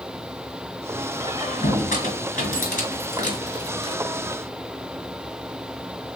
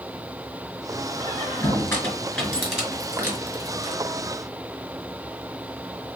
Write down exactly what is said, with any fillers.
(no speech)